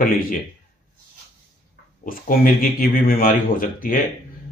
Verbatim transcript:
कर लीजिए। उसको मिर्गी की भी बीमारी हो सकती है।